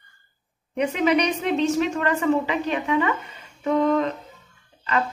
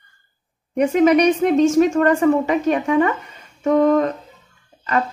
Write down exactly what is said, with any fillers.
जैसे मैंने इसमें बीच में थोड़ा सा मोटा किया था ना, तो आप